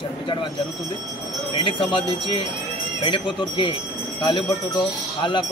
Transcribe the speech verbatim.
జరిపించడం జరుగుతుంది. పెళ్లికి సంబంధించి పెళ్లి కూతురికి తాలిబొట్టుతో కాళ్ళకు